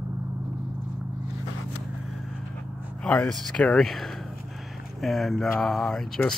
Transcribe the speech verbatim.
Hi, this is Kerry, and uh, I just